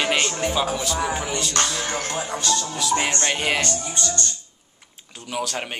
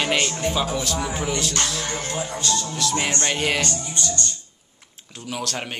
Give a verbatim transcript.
Nate, fucking with some new producers. This man right here, dude knows how to make